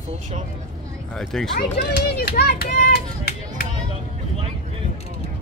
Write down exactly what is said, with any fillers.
Full shot? I think so. Hey, Julian, you got that!